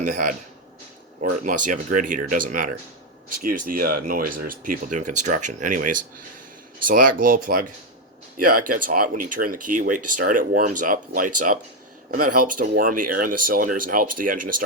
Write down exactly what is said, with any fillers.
the head. Or unless you have a grid heater, it doesn't matter. Excuse the uh, noise, there's people doing construction. Anyways, so that glow plug, yeah, it gets hot when you turn the key, wait to start it, warms up, lights up, and that helps to warm the air in the cylinders and helps the engine to start